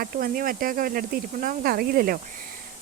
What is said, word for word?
കാട്ടുപന്നി മറ്റൊക്കെ വല്ലയിടത്ത് ഇരിപ്പുണ്ടോ നമുക്ക് അറിയില്ലല്ലോ.